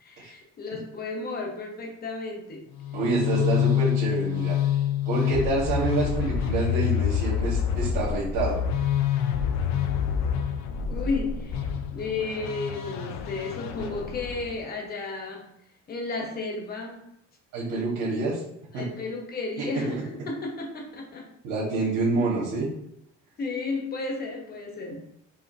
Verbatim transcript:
Los pueden mover perfectamente. Uy, esta está súper chévere, mira. ¿Por qué Tarzán en las películas de Disney siempre es- está afeitado? Uy, eh, no sé, supongo que allá en la selva ¿Hay peluquerías? hay peluquería. La atiende un mono, ¿sí? Sí, puede ser, puede ser.